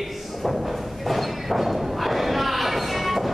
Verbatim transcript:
I cannot.